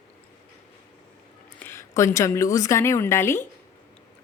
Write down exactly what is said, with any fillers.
కొంచెం లూజ్గానే ఉండాలి.